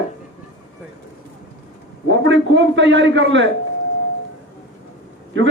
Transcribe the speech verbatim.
वो अपनी खूब तैयारी कर ले।